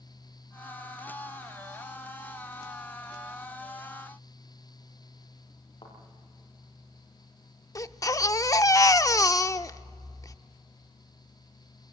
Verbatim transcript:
(no speech)